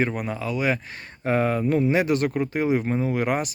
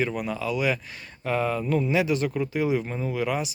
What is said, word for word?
але ну, не дозакрутили в минулий раз.